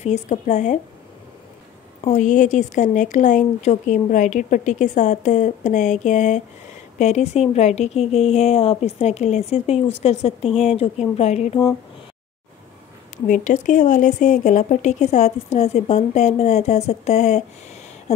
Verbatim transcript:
Face कपड़ा है। और ये है जी इसका नेक लाइन जो कि एम्ब्रॉयडर्ड पट्टी के साथ बनाया गया है। प्यारी सी एम्ब्रॉयडरी की गई है। आप इस तरह के लेसेस भी यूज़ कर सकती हैं जो कि एम्ब्रॉयडर्ड हों। विंटर्स के हवाले से गला पट्टी के साथ इस तरह से बंद पैन बनाया जा सकता है।